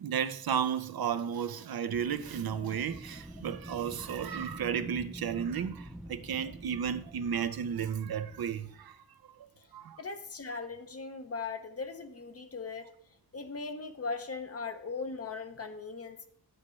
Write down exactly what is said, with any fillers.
That sounds almost idyllic in a way, but also incredibly challenging. I can't even imagine living that way. It is challenging, but there is a beauty to it. It made me question our own modern convenience.